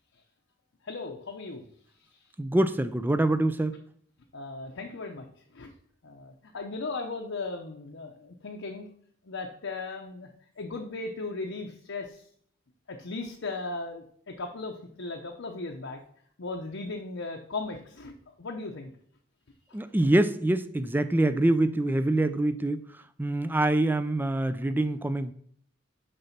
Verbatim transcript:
Hello, how are you? Good, sir. Good. What about you, sir? Uh, thank you very much. Uh, I- you know, I was um, uh, thinking that um, a good way to relieve stress, at least uh, a couple of till a couple of years back, was reading uh, comics. What do you think? Yes, yes, exactly. Agree with you. Heavily agree with you. Mm, I am uh, reading comic